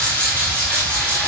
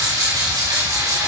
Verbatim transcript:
(no speech)